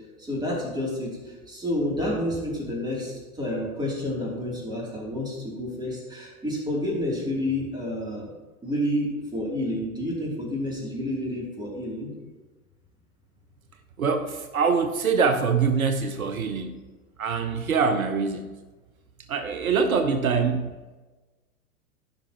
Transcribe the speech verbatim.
So that's just it. So that brings me to the next uh, question I'm going to ask. I want to go first. Is forgiveness really, uh, really for healing? Do you think forgiveness is really, really for healing? Well, f- I would say that forgiveness is for healing, and here are my reasons. A, a lot of the time,